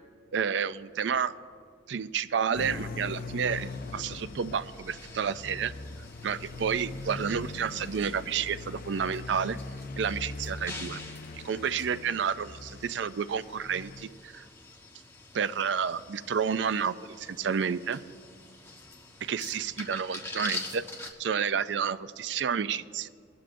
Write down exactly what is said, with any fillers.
è un tema principale, ma che alla fine passa sotto banco per tutta la serie, ma che poi guardando l'ultima stagione capisci che è stata fondamentale, è l'amicizia tra i due. E comunque Ciro e Gennaro, nonostante siano due concorrenti per uh, il trono a Napoli essenzialmente, e che si sfidano continuamente, sono legati da una fortissima amicizia.